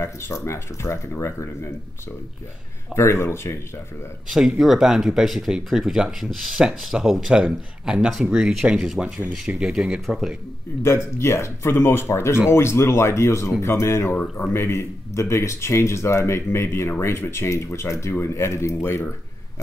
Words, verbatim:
back and start master tracking the record, and then so yeah, very little changed after that. So you're a band who basically pre-production sets the whole tone, and nothing really changes once you're in the studio doing it properly. That's yeah, for the most part. There's mm. always little ideas that'll mm. come in, or or maybe the biggest changes that I make may be an arrangement change, which I do in editing later.